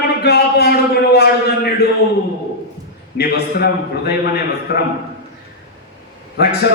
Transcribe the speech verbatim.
కాపాడుకునేవాడు ధన్యుడు. నీ వస్త్రం, హృదయం అనే వస్త్రం, రక్షణ